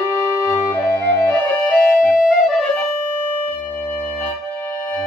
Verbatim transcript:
(no speech)